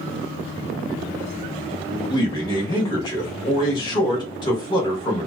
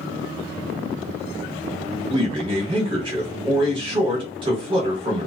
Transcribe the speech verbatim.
leaving a handkerchief or a short to flutter from